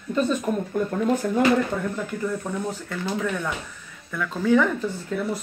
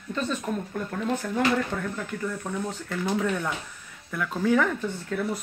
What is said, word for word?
Entonces, como le ponemos el nombre, por ejemplo, aquí le ponemos el nombre de la, de la comida. Entonces, si queremos